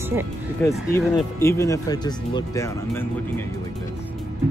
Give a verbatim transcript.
Shit. Because even if even if I just look down, I'm then looking at you like this.